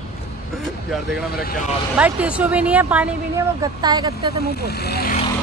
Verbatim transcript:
यार देखना मेरा क्या हाल है भाई, टिश्यू भी नहीं है, पानी भी नहीं है, वो गत्ता है, गत्ते से मुंह पोंछ रहा है।